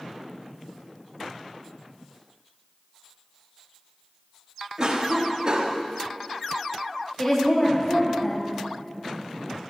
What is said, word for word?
It is more important that